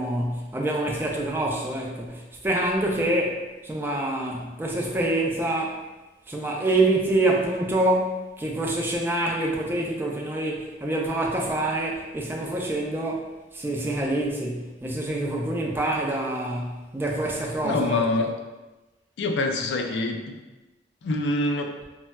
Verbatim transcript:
abbiamo rischiato grosso, ecco, sperando che insomma questa esperienza insomma eviti appunto che questo scenario ipotetico che noi abbiamo provato a fare e stiamo facendo si, si realizzi, nel senso che qualcuno impari da, da questa cosa. No, ma io penso, sai che mm,